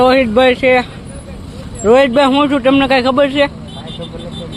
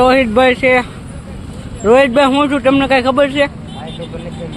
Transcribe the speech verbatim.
રોહિતભાઈ છે. રોહિતભાઈ હું છું તમને કઈ ખબર છે?